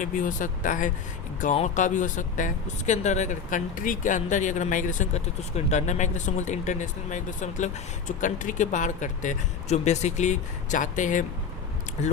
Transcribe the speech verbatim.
भी हो सकता है, गांव का भी हो सकता है। उसके अंदर अगर कंट्री के अंदर ही अगर माइग्रेशन करते हैं तो उसको इंटरनल माइग्रेशन बोलते हैं। इंटरनेशनल माइग्रेशन मतलब जो कंट्री के बाहर करते हैं, जो बेसिकली चाहते हैं